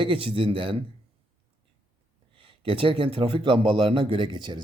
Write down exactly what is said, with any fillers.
geçidinden geçerken trafik lambalarına göre geçeriz.